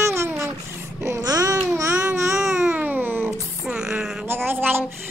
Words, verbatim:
देखो इस गाड़ी में